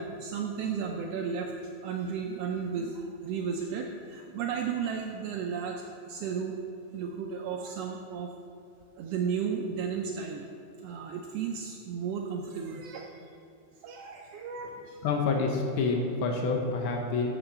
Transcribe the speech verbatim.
some things are better left unre- unrevisited, but I do like the relaxed silhouette of some of the new denim style. Uh, it feels more comfortable. Comfort is key for sure. I have been